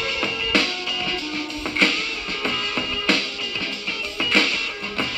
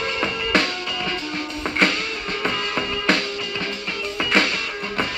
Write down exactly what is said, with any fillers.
(no speech)